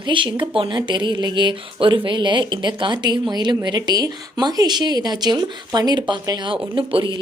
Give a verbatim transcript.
மகேஷ் எங்கே போனால் தெரியலையே, ஒருவேளை இந்த கார்த்தியும் மயிலும் மிரட்டி மகேஷே ஏதாச்சும் பண்ணியிருப்பாங்களா, ஒன்றும் புரியல.